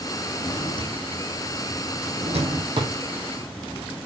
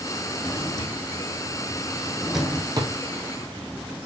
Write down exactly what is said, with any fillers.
(no speech)